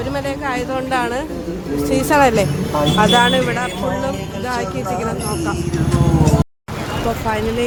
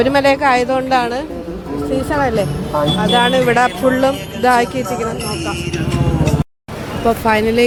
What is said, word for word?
ശബരിമലയൊക്കെ ആയതുകൊണ്ടാണ് സീസണല്ലേ, അതാണ് ഇവിടെ ഫുള്ളും ഇതാക്കി വെച്ചിരിക്കുന്നത്. നോക്കാം. അപ്പോൾ ഫൈനലി